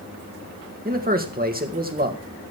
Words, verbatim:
In the first place, it was love.